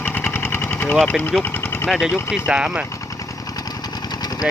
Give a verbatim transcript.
หรือว่าเป็นยุคน่าจะยุคที่สามอ่ะ